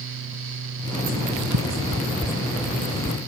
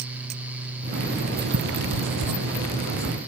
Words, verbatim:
(no speech)